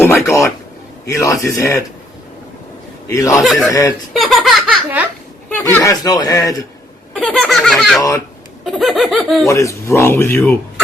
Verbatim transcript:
Oh my god! He lost his head. He lost his head. He has no head. Oh my god. What is wrong with you?